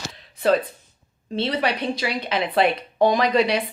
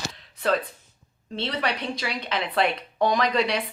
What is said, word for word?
So it's me with my pink drink, and it's like, oh my goodness,